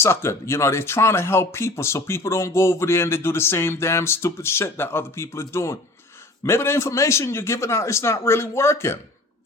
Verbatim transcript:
sucker. You know, they're trying to help people so people don't go over there and they do the same damn stupid shit that other people are doing. Maybe the information you're giving out is not really working.